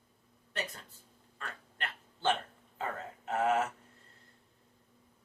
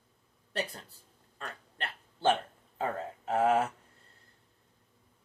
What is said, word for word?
Makes sense. Alright, now, letter. Alright, uh...